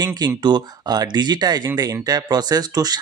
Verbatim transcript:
thinking to uh, digitizing the entire process to